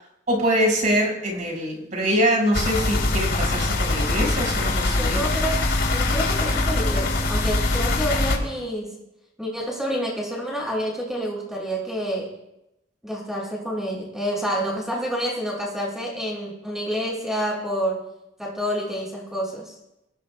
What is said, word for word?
O puede ser en el pero ella no sé si quiere casarse con la iglesia o solo con su Yo creo hijo. yo creo que creo que con la iglesia, aunque creo que una de mis mi otra sobrina, que es su hermana, había dicho que le gustaría que gastarse con ella, eh, o sea, no casarse con ella, sino casarse en una iglesia por católica y esas cosas.